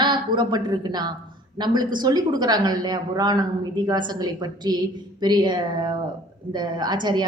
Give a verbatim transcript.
கூறப்பட்டிருக்குன்னா, நம்மளுக்கு சொல்லி கொடுக்குறாங்க இல்லையா புராணம் இதிகாசங்களை பற்றி பெரிய இந்த ஆச்சாரியா